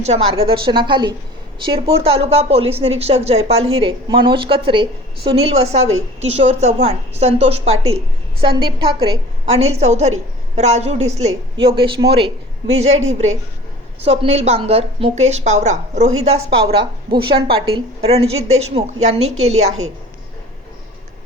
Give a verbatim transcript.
च्या मार्गदर्शनाखाली शिरपूर तालुका पोलीस निरीक्षक जयपाल हिरे, मनोज कचरे, सुनील वसावे, किशोर चव्हाण, संतोष पाटील, संदीप ठाकरे, अनिल चौधरी, राजू ढिसले, योगेश मोरे, विजय ढिबरे, स्वप्नील बांगर, मुकेश पावरा, रोहिदास पावरा, भूषण पाटील, रणजित देशमुख यांनी केली आहे।